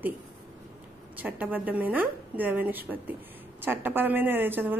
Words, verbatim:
చట్టబద్ధమైన ద్రవ్య నిష్పత్తి చట్టపరమైన చదువులు